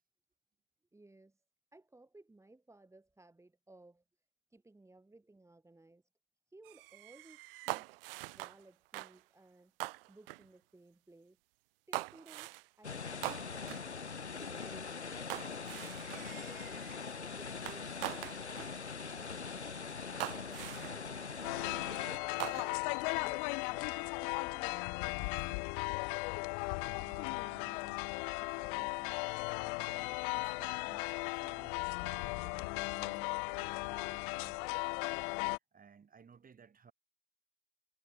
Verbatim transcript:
Yes, I copied my father's habit of keeping everything organized. He would always keep wallet keys and books in the same place. Till today, I still remember how he used to say, "Everything belongs to you," and even the money belongs to you. Right, stay well out of the way now. People take photos. And I noticed that